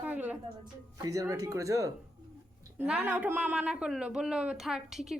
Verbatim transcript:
ফ্রিজের ওটা ঠিক করেছো? না না ওটা মা মানা করলো, বললো থাক ঠিকই